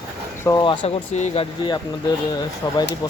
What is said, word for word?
so আশা করছি গাড়িটি আপনাদের সবাইরই